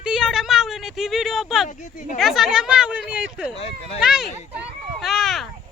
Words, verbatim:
ती एवढ्या मावळीने ती व्हिडिओ बघ, या सगळ्या मावळीने इथं काय हा